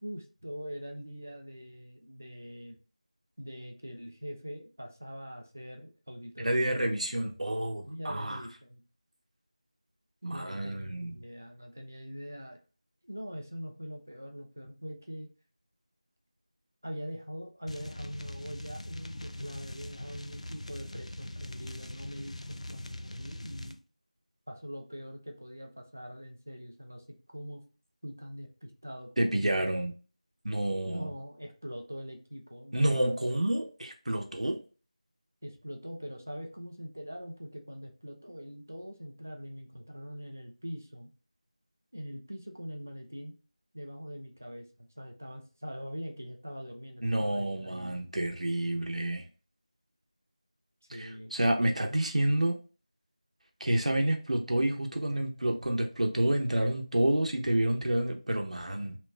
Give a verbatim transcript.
justo era el día de, de, de que el jefe pasaba a ser Era auditoría. día de revisión. Oh, Día de ah, revisión. Y no tenía man. idea, no tenía idea. No, eso no fue lo peor, lo peor fue que había dejado, había dejado una huella impresionante, tenía un tipo de presión perdido, no me di cuenta y, y pasó lo peor que podía pasar, en serio, o sea, no sé cómo fui tan despistado, Te pero pillaron. No. no, explotó el equipo, No, ¿cómo? ¿Explotó? explotó, pero ¿sabes cómo se enteraron? Porque cuando explotó, el, todos entraron y me encontraron en el piso, en el piso con el maletín debajo de mi cabeza, o sea, estaba, sabía bien que ya estaba durmiendo encima de No, mí, ¿no? man, terrible. O Sí, sea, me estás diciendo que esa vaina explotó y justo cuando, implo- cuando explotó entraron todos y te vieron tirado. en el- Pero, man,